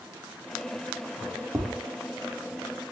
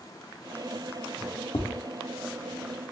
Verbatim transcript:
(no speech)